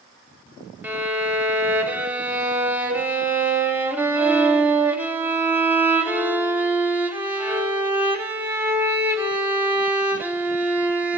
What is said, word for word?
(no speech)